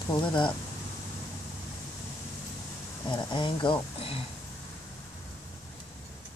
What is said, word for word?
pull it up at an angle.